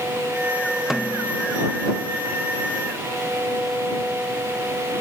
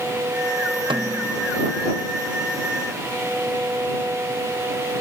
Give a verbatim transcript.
(no speech)